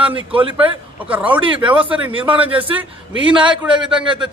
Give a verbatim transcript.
కోల్పోయి ఒక రౌడీ వ్యవస్థని నిర్మాణం చేసి మీ నాయకుడు ఏ విధంగా అయితే